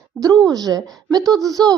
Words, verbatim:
Друже, ми тут зовсім